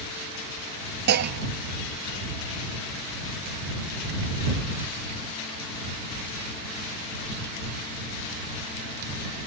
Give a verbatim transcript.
(no speech)